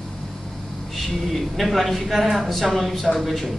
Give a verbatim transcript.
Și neplanificarea înseamnă lipsa rugăciunii.